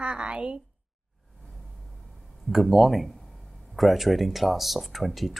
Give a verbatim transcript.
Hi. Good morning, graduating class of twenty